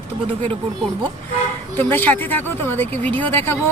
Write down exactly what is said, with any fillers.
তত্ত্বাবধায়কের উপর করব। তোমরা সাথে থাকো, তোমাদেরকে ভিডিও দেখাবো।